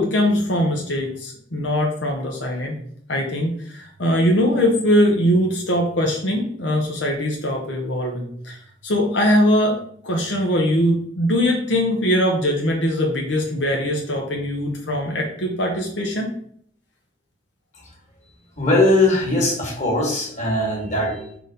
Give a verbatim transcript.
comes from mistakes, not from the silent. I think, uh, you know, if uh, youth stop questioning, uh, society stop evolving. So I have a question for you. Do you think fear of judgment is the biggest barrier stopping youth from active participation? Well, yes, of course, and that